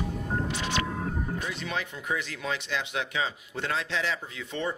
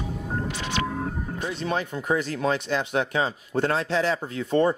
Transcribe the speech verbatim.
Crazy Mike from Crazy Mikes Apps dot com with an iPad app review for